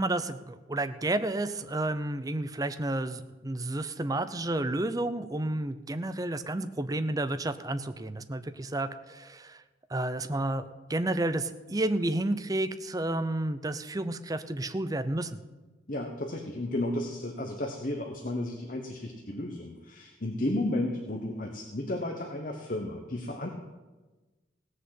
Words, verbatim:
Mal das oder gäbe es, ähm, irgendwie vielleicht eine s 'n systematische Lösung, um generell das ganze Problem in der Wirtschaft anzugehen? Dass man wirklich sagt, äh, dass man generell das irgendwie hinkriegt, ähm, dass Führungskräfte geschult werden müssen? Ja, tatsächlich. Und genau das ist das, also das wäre aus meiner Sicht die einzig richtige Lösung. In dem Moment, wo du als Mitarbeiter einer Firma die Verantwortung